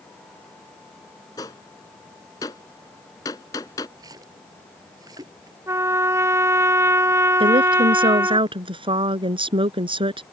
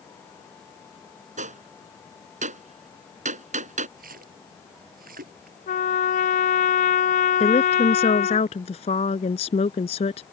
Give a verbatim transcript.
They lift themselves out of the fog and smoke and soot,